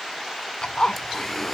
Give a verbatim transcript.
(no speech)